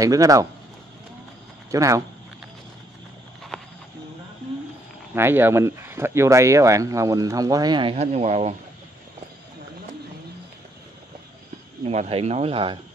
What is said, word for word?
Thằng đứng ở đâu? Chỗ nào? Nãy giờ mình vô đây các bạn mà mình không có thấy ai hết, nhưng mà nhưng mà Thiện nói là